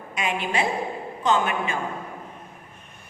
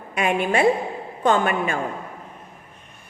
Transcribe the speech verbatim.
animal, common noun.